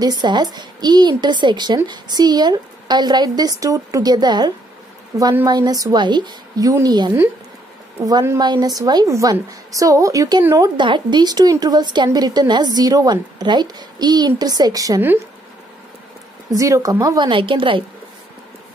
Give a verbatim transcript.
this as E intersection. See here, I'll write these two together. one minus y union one minus y one. So you can note that these two intervals can be written as zero one, right? E intersection zero comma one I can write.